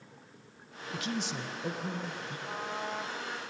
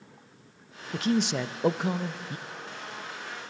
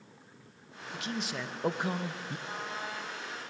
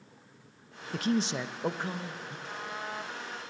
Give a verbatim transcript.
The king said, "O come, ye